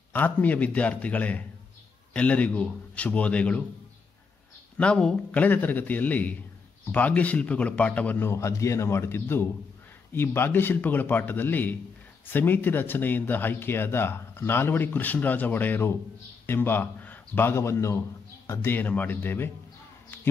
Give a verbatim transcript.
ಆತ್ಮೀಯ ವಿದ್ಯಾರ್ಥಿಗಳೇ, ಎಲ್ಲರಿಗೂ ಶುಭೋದಯಗಳು. ನಾವು ಕಳೆದ ತರಗತಿಯಲ್ಲಿ ಭಾಗ್ಯಶಿಲ್ಪಗಳ ಪಾಠವನ್ನು ಅಧ್ಯಯನ ಮಾಡುತ್ತಿದ್ದು, ಈ ಭಾಗ್ಯಶಿಲ್ಪಗಳ ಪಾಠದಲ್ಲಿ ಸಮಿತಿ ರಚನೆಯಿಂದ ಆಯ್ಕೆಯಾದ ನಾಲ್ವಡಿ ಕೃಷ್ಣರಾಜ ಒಡೆಯರು ಎಂಬ ಭಾಗವನ್ನು ಅಧ್ಯಯನ ಮಾಡಿದ್ದೇವೆ. ಈ